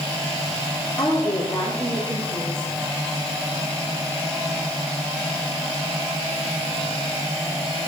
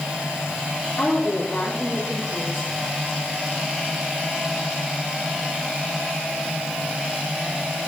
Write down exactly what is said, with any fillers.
Elevator bound and making closed.